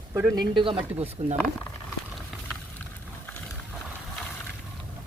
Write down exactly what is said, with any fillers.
ఇప్పుడు నిండుగా మట్టి పోసుకుందాము.